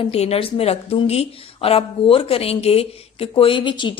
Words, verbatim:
containers में रख दूंगी और आप गौर करेंगे कि कोई भी चीटी